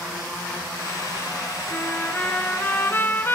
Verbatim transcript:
(no speech)